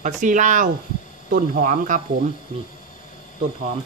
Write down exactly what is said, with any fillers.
ผักชีลาวต้นหอมครับผมนี่ต้นหอม